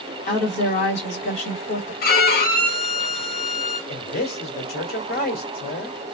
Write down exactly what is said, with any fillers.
Out of their eyes was gushing forth. And this is the Church of Christ, sir.